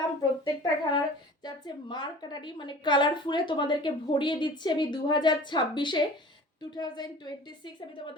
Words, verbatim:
প্রত্যেকটা কালার যাচ্ছে মার কাটারি, মানে কালারফুলে তোমাদেরকে ভরিয়ে দিচ্ছি আমি দু হাজার ছাব্বিশে টু থাউজেন্ড টোয়েন্টি সিক্স আমি তোমাদের